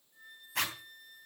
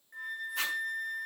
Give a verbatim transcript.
(no speech)